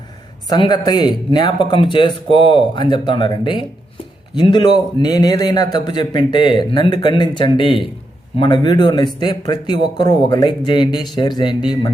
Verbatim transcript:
సంగతి జ్ఞాపకం చేసుకో అని చెప్తా ఉన్నారండి. ఇందులో నేనేదైనా తప్పు చెప్పింటే నన్ను ఖండించండి. మన వీడియో నచ్చితే ప్రతి ఒక్కరూ ఒక లైక్ చేయండి, షేర్ చేయండి.